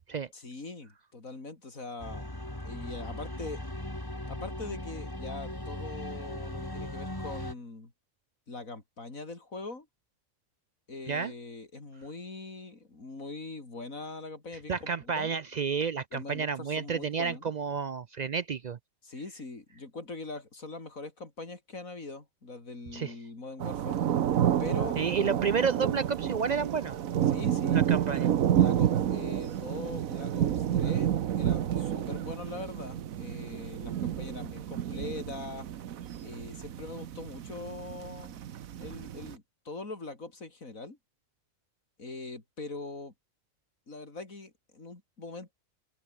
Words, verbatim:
Sí. Sí, totalmente, o sea, y aparte, aparte de que ya todo lo que tiene que ver con la campaña del juego, ¿Ya? eh, es muy, muy buena la campaña, es bien Las completa. campañas, sí, las Los modos campañas eran multiplayer muy son muy entretenidas, eran buenos. como frenéticos. Sí, sí, yo encuentro que las- son las mejores campañas que han habido, las Sí. del Modern Warfare. Pero, Sí, y los primeros dos Black Ops igual eran buenos, sí, las sí, campañas. Black Ops eh, dos, Black Ops tres eran súper buenos, la verdad. Eh, las campañas eran bien completas. Eh, siempre me gustó mucho el, el- todos los Black Ops en general. Eh, pero la verdad que en un momento